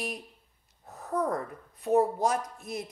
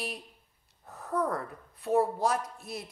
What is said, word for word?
be heard for what it